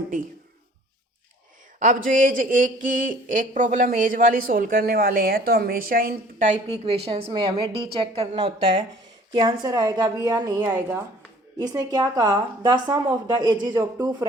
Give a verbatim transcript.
अब जो एज एक की एक प्रॉब्लम एज वाली सोल्व करने वाले हैं तो हमेशा इन टाइप की इक्वेशंस में हमें डी चेक करना होता है कि आंसर आएगा भी या नहीं आएगा। इसने क्या कहा, the some of the edges of to